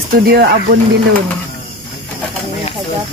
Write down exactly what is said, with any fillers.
Studio Abon Bilun.